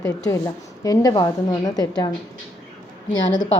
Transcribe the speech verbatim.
തെറ്റുമില്ല, എൻ്റെ ഭാഗത്തുനിന്ന് വന്ന തെറ്റാണ്. ഞാനത്